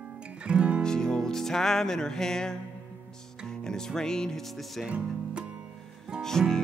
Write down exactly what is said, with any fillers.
She holds time in her hands, and as rain hits the sand, she